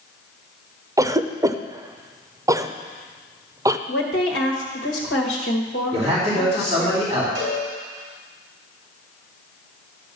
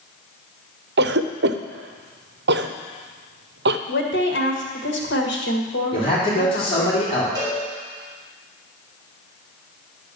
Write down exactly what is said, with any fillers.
Would they ask this question for You'll have to go to somebody else.